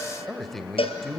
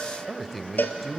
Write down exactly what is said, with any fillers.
everything we do